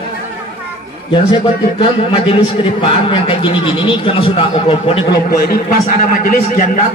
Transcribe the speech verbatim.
Yang saya butuhkan majelis ke depan yang kayak gini-gini nih, karena sudah kelompok ini kelompok ini pas ada majelis jangan